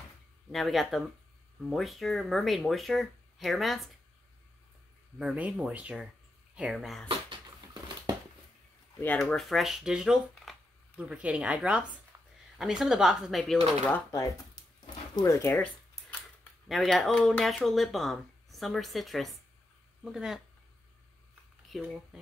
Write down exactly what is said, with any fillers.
Now we got the Moisture, Mermaid Moisture hair mask. Mermaid Moisture hair mask. We got a Refresh Digital lubricating eye drops. I mean, some of the boxes might be a little rough, but who really cares? Now we got, oh, Natural Lip Balm. Summer Citrus. Look at that. Cute little thing.